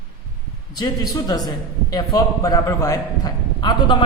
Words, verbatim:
જેથી શું થશે એફ ઓફ બરાબર વાય થાય. આ તો તમારે